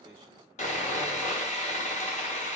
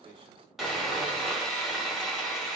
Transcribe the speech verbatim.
station